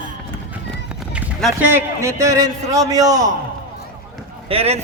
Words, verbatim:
Na-check ni Terence Romeo. Terence